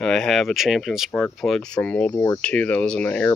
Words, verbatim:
I have a Champion spark plug from World War Two that was in the air